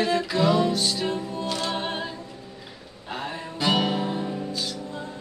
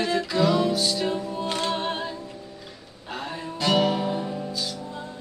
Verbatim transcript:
The ghost of